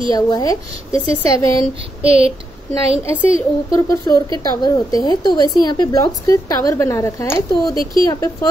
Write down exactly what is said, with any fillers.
दिया हुआ है, जैसे सेवन एट नाइन ऐसे ऊपर ऊपर फ्लोर के टावर होते हैं, तो वैसे यहाँ पे ब्लॉक्स के टावर बना रखा है। तो देखिए यहाँ पे